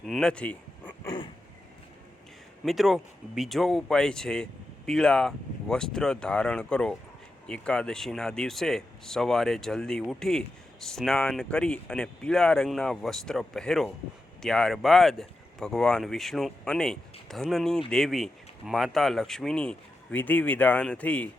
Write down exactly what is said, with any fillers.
નથી. મિત્રો, બીજો ઉપાય છે પીળા વસ્ત્ર ધારણ કરો. એકાદશીના દિવસે સવારે જલ્દી ઉઠી સ્નાન કરી અને પીળા રંગના વસ્ત્ર પહેરો. ત્યારબાદ ભગવાન વિષ્ણુ અને ધનની દેવી માતા લક્ષ્મીની વિધિ વિધાનથી